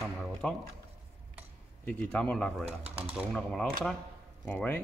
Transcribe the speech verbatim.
Damos el botón y quitamos la rueda, tanto una como la otra, como veis.